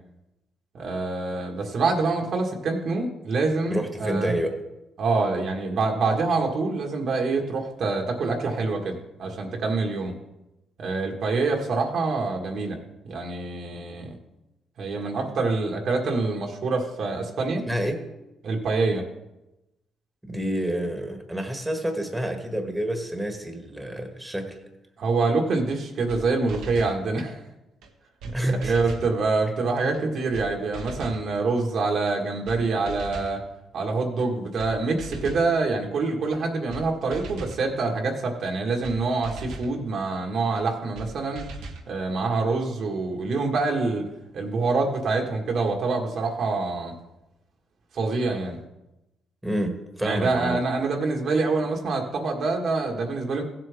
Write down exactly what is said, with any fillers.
آه بس بعد بقى ما تخلص الكامب نو لازم رحت فين تاني اه, بقى؟ آه يعني بع- بعدها على طول لازم بقى ايه تروح تا- تاكل اكله حلوه كده عشان تكمل يوم. آه البايية بصراحه جميله يعني، هي من اكتر الاكلات المشهوره في اسبانيا. اسمها ايه؟ البايية. دي آه، انا حاسس إن انا سمعت اسمها اكيد قبل كده بس ناسي ال- آه، الشكل. هو لوكال ديش كده زي الملوخيه عندنا. يعني هي بتبقى بتبقى حاجات كتير، يعني بيبقى مثلا رز على جمبري على على هوت دوج بتاع ميكس كده، يعني كل كل حد بيعملها بطريقته، بس هي بتبقى حاجات ثابته، يعني لازم نوع سي فود مع نوع لحمه مثلا، آه، معاها رز وليهم بقى ال- البهارات بتاعتهم كده. هو طبق بصراحه فظيع يعني. امم يعني فاهمك ده عامة. انا انا ده بالنسبه لي اول ما اسمع الطبق ده ده ده بالنسبه لي